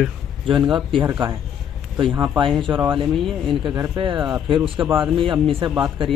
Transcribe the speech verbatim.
जो इनका तिहर का है। तो यहाँ पाए हैं चौरा वाले में ये इनके घर पे। फिर उसके बाद में ये अम्मी से बात करी।